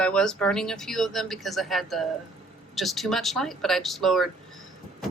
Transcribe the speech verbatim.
I was burning a few of them because I had the just too much light, but I just lowered